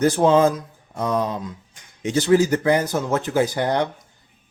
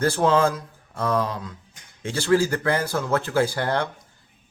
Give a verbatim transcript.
This one, um, it just really depends on what you guys have.